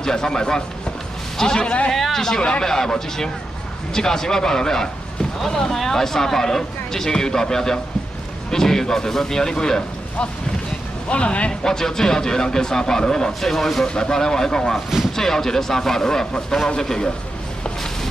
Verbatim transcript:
一三百块，这箱这箱有人要来无？这箱，这家箱我看人要来。来三百落，这箱油大饼条，这箱油大条块边啊，你几个？我两个。我招最后一个人加三百落，好无？最后一个来拍来我来讲话，最后一个三百落啊，当拢这客个。